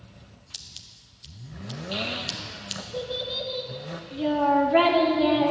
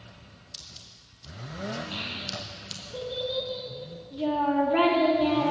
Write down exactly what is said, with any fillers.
You're running out